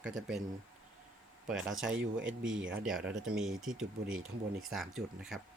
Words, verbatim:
ก็จะเป็นเปิดเราใช้ ยู เอส บี แล้วเดี๋ยวเราจะมีที่จุดบุหรี่ข้างบนอีกสามจุดนะครับ